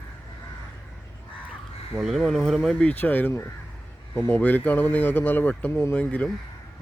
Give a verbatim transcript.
വളരെ മനോഹരമായ ബീച്ചായിരുന്നു. അപ്പോൾ മൊബൈലിൽ കാണുമ്പോൾ നിങ്ങൾക്ക് നല്ല വെട്ടം തോന്നുമെങ്കിലും